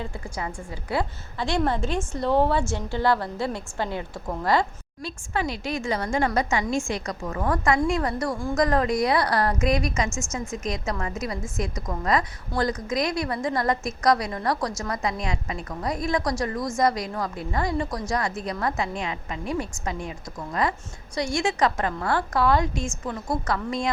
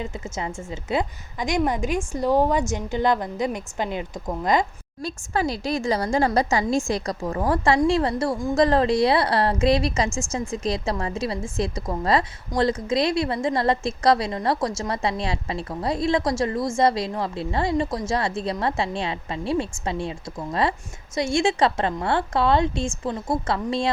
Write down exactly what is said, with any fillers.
எடுத்துக்க சான்சஸ் இருக்குது. அதே மாதிரி ஸ்லோவாக ஜென்டலாக வந்து மிக்ஸ் பண்ணி எடுத்துக்கோங்க. மிக்ஸ் பண்ணிவிட்டு இதில் வந்து நம்ம தண்ணி சேர்க்க போகிறோம். தண்ணி வந்து உங்களுடைய கிரேவி கன்சிஸ்டன்சிக்கு ஏற்ற மாதிரி வந்து சேர்த்துக்கோங்க. உங்களுக்கு கிரேவி வந்து நல்லா திக்காக வேணும்னா கொஞ்சமாக தண்ணி ஆட் பண்ணிக்கோங்க. இல்லை கொஞ்சம் லூஸாக வேணும் அப்படின்னா இன்னும் கொஞ்சம் அதிகமாக தண்ணி ஆட் பண்ணி மிக்ஸ் பண்ணி எடுத்துக்கோங்க. ஸோ இதுக்கப்புறமா கால் டீஸ்பூனுக்கும் கம்மியாக